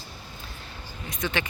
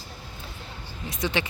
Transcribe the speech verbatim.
Jest tu taki